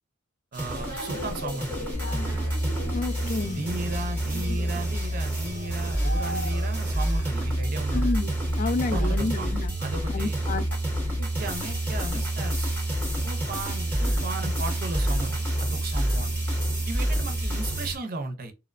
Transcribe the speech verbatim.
ఆహ్, 'సుల్తాన్' సాంగ్ ఉంటది. ఓకే. ధీరా ధీర ధీర ధీర ఊరందిర అన్న సాంగ్ ఉంటది. మీకు ఐడియా ఉందా? హ్మ్. అవునండి. టొమాటో విన్నా, సాంగ్ విన్నా. అదొకటి. మంచి పాట. 'క్యా మే క్యా మిస్టర్ తూఫాన్ తూఫాన్' అని 'పార్ట్ టూ' లో సాంగ్ ఉంటది. అదొక సాంగ్ బావుంటది. ఇవేంటంటే మనకి ఇన్స్‌పిరేషనల్‌గా ఉంటాయి.